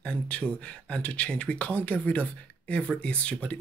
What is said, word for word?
and to and to change. We can't get rid of every history, but it